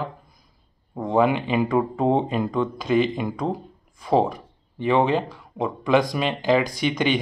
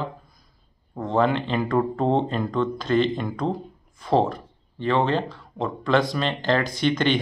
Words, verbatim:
One into two into three into four, ये हो गया। और प्लस में ऐड सी थ्री